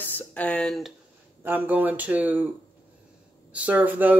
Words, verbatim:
and I'm going to serve those